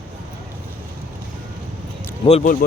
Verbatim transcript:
बोल बोल बोल